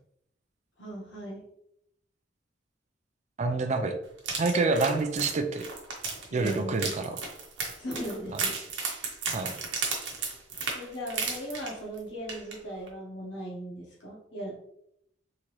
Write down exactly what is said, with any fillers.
あ、はい。なんでなんか大会が乱立してて夜ろくじから。そうなんです。はい。じゃあ今そのゲーム自体はもうないんですか？いや。